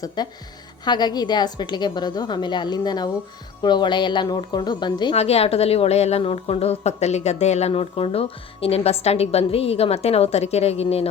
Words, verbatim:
ಅನ್ಸುತ್ತೆ. ಹಾಗಾಗಿ ಇದೇ ಹಾಸ್ಪಿಟ್ಲಿಗೆ ಬರೋದು. ಆಮೇಲೆ ಅಲ್ಲಿಂದ ನಾವು ಹೊಳೆ ಎಲ್ಲ ನೋಡಿಕೊಂಡು ಬಂದ್ವಿ. ಹಾಗೆ ಆಟೋದಲ್ಲಿ ಹೊಳೆ ಎಲ್ಲ ನೋಡಿಕೊಂಡು ಪಕ್ಕದಲ್ಲಿ ಗದ್ದೆ ಎಲ್ಲ ನೋಡಿಕೊಂಡು ಇನ್ನೇನು ಬಸ್ ಸ್ಟ್ಯಾಂಡಿಗೆ ಬಂದ್ವಿ. ಈಗ ಮತ್ತೆ ನಾವು ತರೀಕೆರೆಗೆ ಇನ್ನೇನು